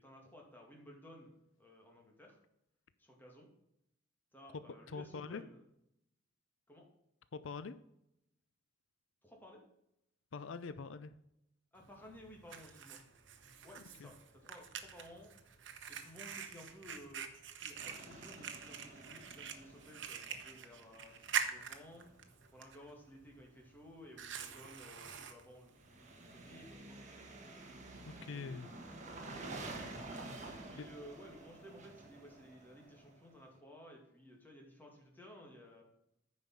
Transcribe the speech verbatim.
T'en as trois, t'as Wimbledon euh, en Angleterre, sur gazon. T'as Trois, pa- euh, trois l'U S par année? Open. Comment? Trois par année? Trois par année? Par année, par année. Ah, par année, oui, pardon, excuse-moi. Ouais, c'est Ok. ça. T'as trois, trois par an. Et souvent, c'est un peu. Euh, il y a pas de saison, c'est un peu l'U S Open, c'est un peu vers euh, novembre. Roland Garros l'été quand il fait chaud. Et Wimbledon, euh, un peu avant Ok. Et euh, ouais, le Grand Chelem, en fait, c'est ouais, c'est la Ligue des Champions, t'en as trois. Et puis, tu vois, il y a différents types de terrains. Il y a